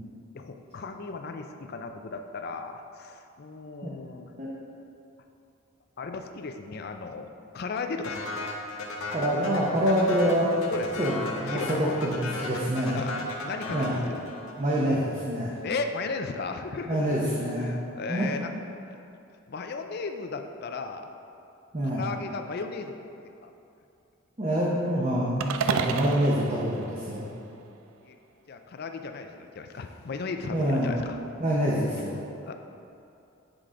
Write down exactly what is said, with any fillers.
で他には何好きかな、僕だったら。うーん、あれも好きですね。あの、唐揚げとか好きですね。唐揚げ、まあ、唐揚げは、そうですね。オーソドックスですね。何かな、マヨネーズですね。え、マヨネーズですか？マヨネーズですね。えー、なマヨネーズだったら、唐揚げがマヨネーズですか？えー、まあ、マヨネーズ食べてますよ。じゃあ、唐揚げじゃないですか、じゃないですか。マヨネーズ食べてるんじゃないですか。マヨネーズですよ。